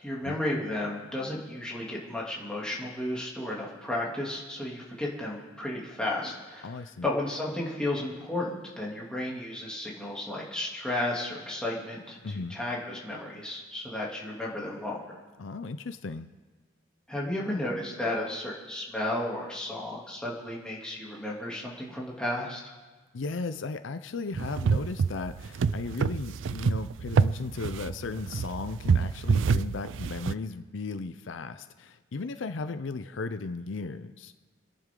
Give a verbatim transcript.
Your memory of them doesn't usually get much emotional boost or enough practice, so you forget them pretty fast. Oh, I see. But when something feels important, then your brain uses signals like stress or excitement to Mhm. tag those memories so that you remember them longer. Oh, interesting. Have you ever noticed that a certain smell or song suddenly makes you remember something from the past? Yes, I actually have noticed that. I really, you know, paid attention to the certain song can actually bring back memories really fast, even if I haven't really heard it in years.